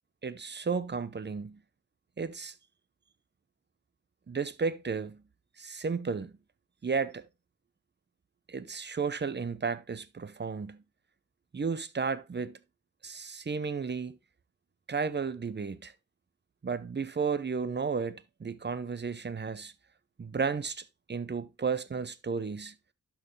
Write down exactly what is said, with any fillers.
It's so compelling. It's despective, simple, yet its social impact is profound. You start with seemingly trivial debate, but before you know it, the conversation has branched into personal stories,